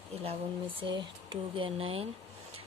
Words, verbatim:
eleven में से to गया नाइन,